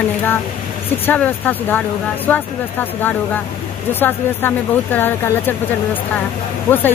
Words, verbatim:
बनेगा, शिक्षा व्यवस्था सुधार होगा, स्वास्थ्य व्यवस्था सुधार होगा। जो स्वास्थ्य व्यवस्था में बहुत तरह का लचर पचर व्यवस्था है वो सही